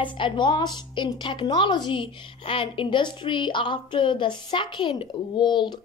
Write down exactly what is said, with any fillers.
has advanced in technology and industry after the Second World